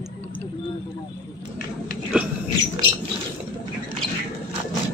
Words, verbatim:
(no speech)